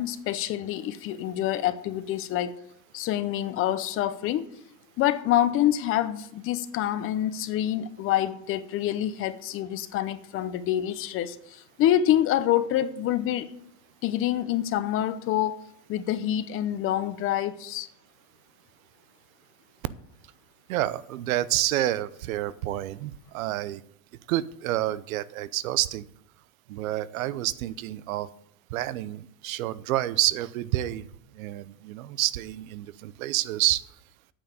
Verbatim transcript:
especially if you enjoy activities like swimming or surfing. But mountains have this calm and serene vibe that really helps you disconnect from the daily stress. Do you think a road trip will be tiring in summer though with the heat and long drives? Yeah, that's a fair point. I it could uh, get exhausting, but I was thinking of planning short drives every day and you know staying in different places.